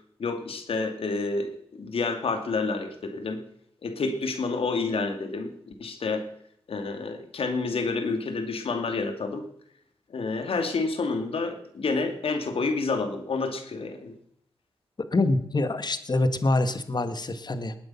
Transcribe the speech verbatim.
Yok, işte, eee, diğer partilerle hareket edelim. E, tek düşmanı o ilan edelim. İşte, eee, kendimize göre ülkede düşmanlar yaratalım. Eee, her şeyin sonunda gene en çok oyu biz alalım. Ona çıkıyor yani. Ya işte evet, maalesef maalesef hani